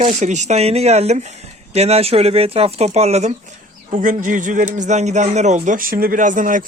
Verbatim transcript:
Arkadaşlar işten yeni geldim. Genel şöyle bir etrafı toparladım. Bugün civcivlerimizden gidenler oldu. Şimdi birazdan Aykut